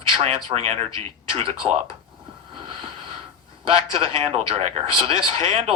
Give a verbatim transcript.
transferring energy to the club. Back to the handle dragger. So this handle